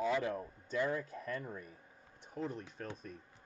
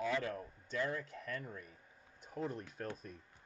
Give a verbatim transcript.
Auto, Derrick Henry, totally filthy.